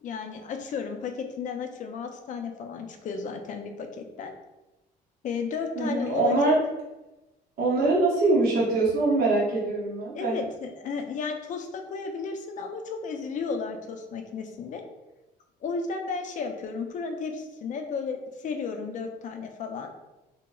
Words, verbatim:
Yani açıyorum, paketinden açıyorum. altı tane falan çıkıyor zaten bir paketten. E, dört Hı tane hı. olunca... Onlar, onları nasıl yumuşatıyorsun onu merak ediyorum ben. Evet, e, yani tosta koyabilirsin ama çok eziliyorlar tost makinesinde. O yüzden ben şey yapıyorum, fırın tepsisine böyle seriyorum dört tane falan.